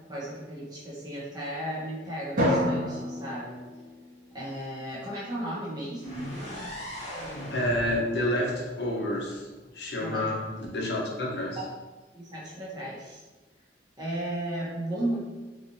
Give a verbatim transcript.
pós-apocalíptica, assim, até me pega bastante, sabe. Eh, como é que é o nome mesmo? É The Leftovers, chama Deixados pra Trás. Deixados pra Trás. É bom